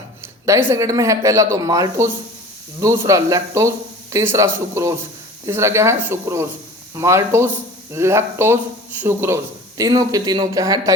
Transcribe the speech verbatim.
Disaccharide में है पहला तो माल्टोज, दूसरा लैक्टोज, तीसरा सुक्रोज। तीसरा क्या है? सुक्रोज। माल्टोज, लैक्टोज, सुक्रोज, तीनों के तीनों क्या है?